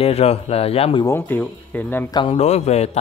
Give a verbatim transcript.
D R là giá mười bốn triệu thì anh em cân đối về